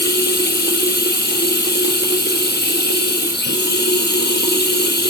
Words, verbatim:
(no speech)